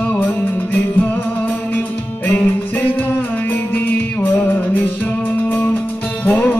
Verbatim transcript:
وانتهاني أي تغايدي ونشام